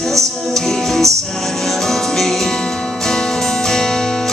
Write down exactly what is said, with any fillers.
So deep inside of me.